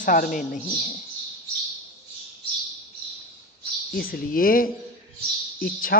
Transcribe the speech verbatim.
संसार में नहीं है। इसलिए इच्छा